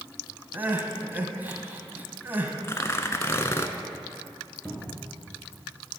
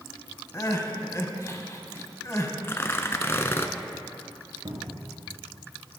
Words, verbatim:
(no speech)